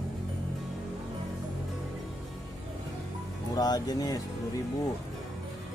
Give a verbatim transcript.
Murah aja nih, sepuluh ribu.